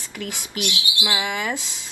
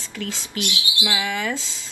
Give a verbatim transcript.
crispy. Mas